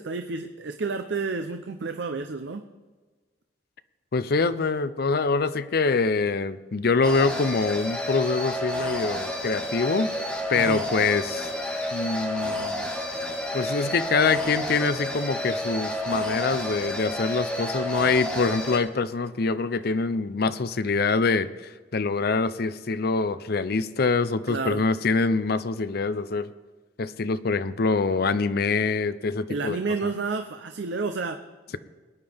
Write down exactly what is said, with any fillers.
Está difícil. Es que el arte es muy complejo a veces, ¿no? Pues fíjate, o sea, ahora sí que yo lo veo como un proceso así medio creativo, pero pues, mm, pues es que cada quien tiene así como que sus maneras de, de hacer las cosas, ¿no? Hay, por ejemplo, hay personas que yo creo que tienen más facilidad de, de lograr así estilos realistas, otras Claro. personas tienen más facilidades de hacer estilos, por ejemplo, anime, ese El tipo de anime no cosas. es nada fácil, ¿eh? O sea, Sí.